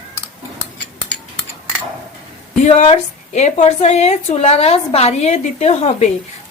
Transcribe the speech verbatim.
Viewers, এ পর্যায়ে চুলার আঁচ বাড়িয়ে দিতে হবে।